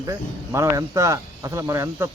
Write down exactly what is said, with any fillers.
అంటే మనం ఎంత అసలు మనం ఎంత